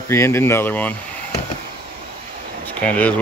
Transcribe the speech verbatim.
Into another one. Just kind of is what